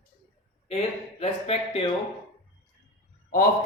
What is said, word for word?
irrespective of